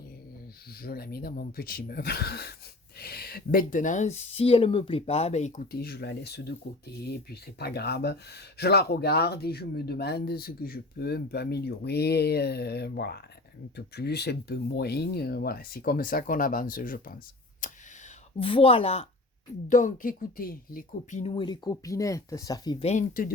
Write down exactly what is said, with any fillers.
je la mets dans mon petit meuble. Maintenant, si elle ne me plaît pas, ben écoutez, je la laisse de côté, et puis c'est pas grave. Je la regarde et je me demande ce que je peux un peu améliorer, euh, voilà, un peu plus, un peu moins, euh, voilà, c'est comme ça qu'on avance, je pense. Voilà, donc écoutez, les copinous et les copinettes, ça fait vingt-deux